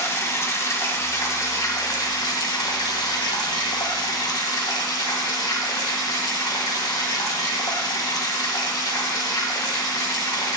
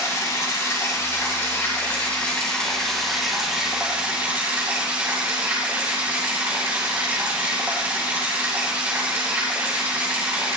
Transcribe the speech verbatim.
(no speech)